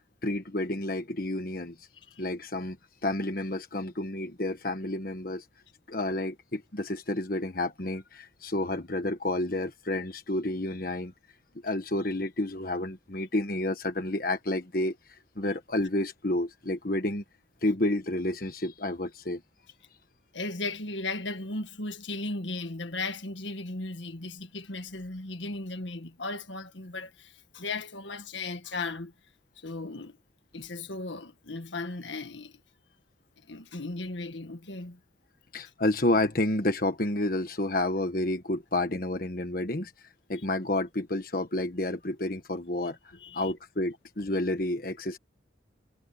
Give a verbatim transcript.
treat wedding like reunions, like some family members come to meet their family members. Uh, like if the sister is wedding happening, so her brother call their friends to reunite. Also relatives who haven't met in years suddenly act like they were always close. Like wedding rebuild relationship, I would say. Exactly like the groom shoe stealing game, the bride's entry with music, the secret message hidden in the mehndi, all small things, but they are so much uh, charm. So it's a so fun uh, in Indian wedding. Okay. Also, I think the shopping is also have a very good part in our Indian weddings. Like my God, people shop like they are preparing for war, outfit, jewelry, accessories.